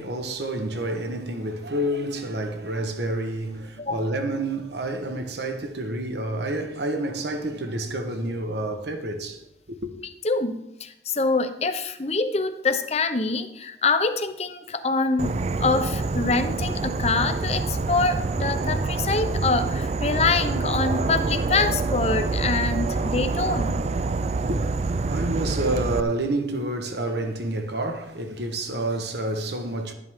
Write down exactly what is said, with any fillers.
Also enjoy anything with fruits like raspberry or lemon. I am excited to re. Uh, I I am excited to discover new uh, favorites. Me too. So if we do Tuscany, are we thinking on of renting a car to explore the countryside or relying on public transport and Dayton? I was uh, leaning towards uh, renting a car. It gives us uh, so much